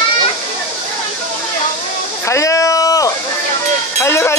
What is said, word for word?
달려요! 달려 달려!